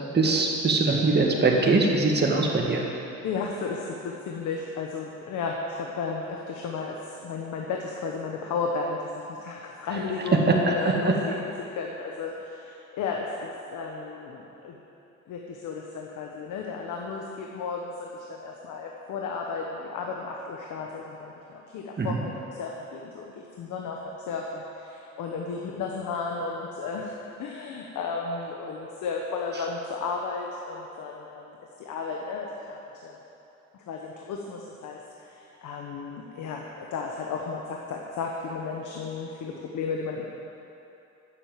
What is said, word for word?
bis bis du dann wieder ins Bett gehst? Wie sieht's denn aus bei dir? Ja, so ist es so ziemlich. Also, ja, ich habe, ähm, öfter schon mal das mein mein Bett ist quasi meine Powerband, dass ich mich da kurz reinlege, um dann, äh, loslegen zu können. Also, ja, es ist, ähm, wirklich so, dass dann quasi, ne, der Alarm losgeht morgens und ich dann erst mal vor der Arbeit die Arbeit um acht Uhr startet und dann denke ich mir: „Okay, davor kann ich Mhm. noch surfen gehen.“ So, gehe ich zum Sonnenaufgang surfen und dann gehe ich mit nassen Haaren und, äh, ähm und, äh, voller Sonne zur Arbeit und dann, ähm, ist die Arbeit, ne, also ich arbeite quasi im Tourismus. Das heißt, ähm, ja, da ist halt auch immer zack, zack, zack, viele Menschen, viele Probleme, die man